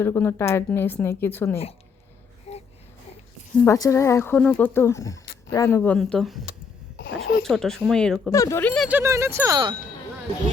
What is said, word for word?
কোনো টায়ার্ডনেস নেই, কিছু নেই। বাচ্চারা এখনো কত প্রাণবন্ত, আসলে ছোট সময় এরকম। ডরিনের জন্য এনেছো?